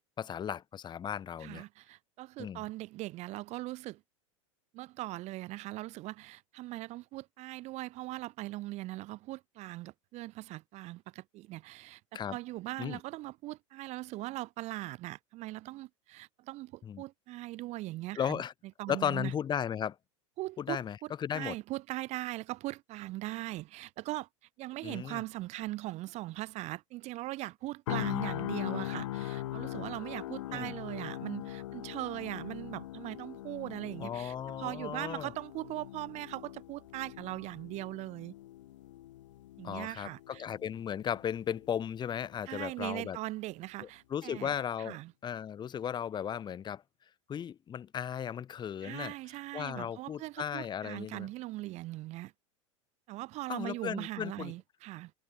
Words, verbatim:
ภาษาหลัก ภาษาบ้านเราค่เนีะ ่ย ก็คือืม อตอนเด็ก ๆ เนี่ยเราก็รู้สึก เมื่อก่อนเลยอะนะคะ เรารู้สึกว่า ทำไมเราต้องพูดใต้ด้วย เพราะว่าเราไปโรงเรียนเนี่ยเราก็พูดกลางกับเพื่อน ภาษากลางปกติเนี่ย แต่ครพับ ออยู่บ้าอืม นเราก็ต้องมาพูดใต้ เรารู้สึกว่าเราประหลาดน่ะ ทำไมเราต้อง เราต้อง พ พูอืม ดใต้ด้วย อย่างเงี้ยคแล้ว ่ะ ในตอแล้วตอนนั้น นนั้นน่ะ พูดได้ไหมครับ พูด พพูดไดู้ ดไหม? พูดใตก็คือได้ห้ มด พูดใต้ได้ แล้วก็พูดกลางได้ แล้วก็ยังไม่อืเห็นความ มสำคัญของ สอง ภาษา จริง ๆ แล้วเราอยากพูดกลางอย่างเดียวอะค่ะ เรารู้สึกว่าเราไม่อยากพูดใต้อืม เลยอะ มัน มันเชยอะ มันแบบทำไมต้องพูด อะไรอย่างอเ๋งี้ย แต่พออยู่บ้านมันก็อ ต้องพูด เพราะว่าพ่อแม่เขาก็จะพูดใต้กับเราอย่างเดียวเลย อย่าอง๋อ ครเงี้ยคับ ่ะ ก็กลายเป็นเหมือนกับเป็น เป็นปมใช่ไหม? อาใจชจะ่ แบบใน ในเราแบบ ตอนเด็กนะคะ ร รู้แต่ สึกว่าเรา ค่ะ เอ่อ รู้สึกว่าเราแบบว่าเหมือนกับ เฮ้ย มันอายอะ มันเขินน่ะใช่ ๆ แบว่าเบ ราพเพราะว่าเพูดใตพื่อนเ้ ขาพูดอกะไรอย่ารงงี้ กลาใชง่ไหม? ที่โรงเรียน อย่างเงี้ย แต่ว่าพอเอเ้ราาว แมลา้วเพือยู่่อน มหเาลพื่อนคัุณ ย ค่ะ